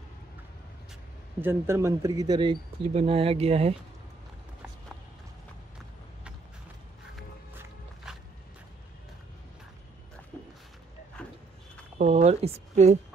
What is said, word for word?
जंतर मंतर की तरह कुछ बनाया गया है। और इस पे